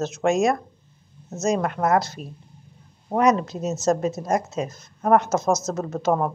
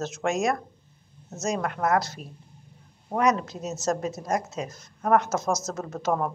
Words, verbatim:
شوية زي ما احنا عارفين، وهنبتدي نثبت الأكتاف. أنا احتفظت بالبطانة